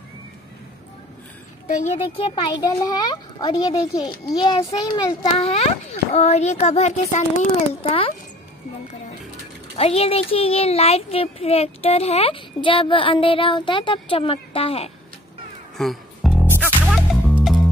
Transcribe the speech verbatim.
तो ये देखिए पाइडल है और ये देखिए ये ऐसे ही मिलता है और ये कवर के साथ नहीं मिलता। और ये देखिए ये लाइट रिफ्लेक्टर है, जब अंधेरा होता है तब चमकता है। हाँ।